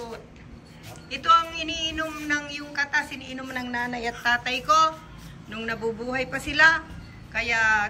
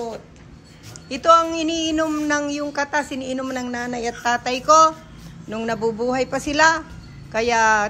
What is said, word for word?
Ito ang iniinom ng yung katas, iniinom ng nanay at tatay ko nung nabubuhay pa sila. Kaya